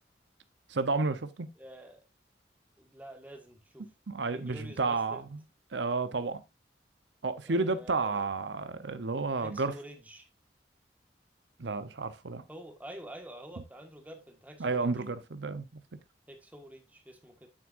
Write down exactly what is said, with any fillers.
صدق عمري ما شفته. آه، لا لازم تشوف. عاي- مش انجلوريوس بتاع. باسترد. اه طبعا. اه فيوري ده بتاع آه، اللي هو هاكسو جارف. ريدج. لا مش عارفه ده. هو ايوه ايوه هو بتاع اندرو جارفيلد، هاكسو ايوه ريدج. اندرو جارف ده بفتكر. هاكسو ريدج اسمه كده.